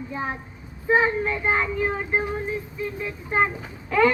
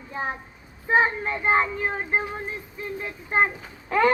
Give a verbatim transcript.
Söz meden yurdumun üstünde tüten